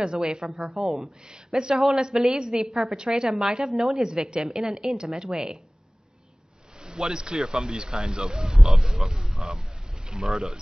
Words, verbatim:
away from her home. Mister Holness believes the perpetrator might have known his victim in an intimate way. What is clear from these kinds of, of, of um, murders